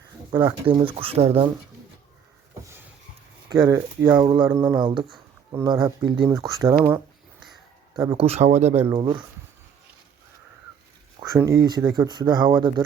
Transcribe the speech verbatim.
bıraktığımız kuşlardan geri yavrularından aldık. Bunlar hep bildiğimiz kuşlar ama tabii kuş havada belli olur. Kuşun iyisi de kötüsü de havadadır.